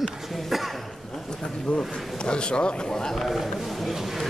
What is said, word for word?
Adesso